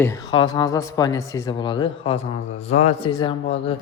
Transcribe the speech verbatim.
Xalasanızda Spaniya sezdə boladı. Xalasanızda Zat sezlərim boladı.